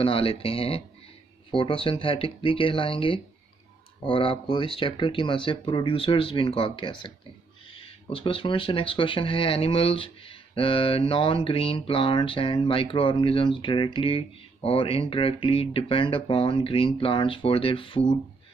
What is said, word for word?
बना लेते हैं फोटोसिंथेटिक भी कहलाएंगे, और आपको इस चैप्टर की मदद से प्रोड्यूसर्स भी इनको आप कह सकते हैं। उसके स्टूडेंट्स से नेक्स्ट क्वेश्चन है animals, non green plants and micro organisms directly और indirectly depend upon green plants for their food